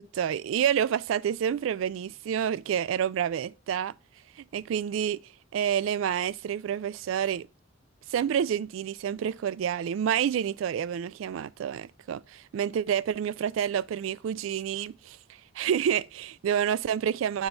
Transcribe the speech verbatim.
Tutto. Io le ho passate sempre benissimo perché ero bravetta e quindi eh, le maestre, i professori, sempre gentili, sempre cordiali, mai i genitori avevano chiamato, ecco, mentre per mio fratello o per i miei cugini dovevano sempre chiamare